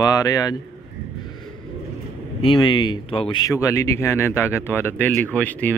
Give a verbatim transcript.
आ रहे आज इवें तो शू का ली दिखाया ने ताकि तुम्हारा दिल ही खुश थी।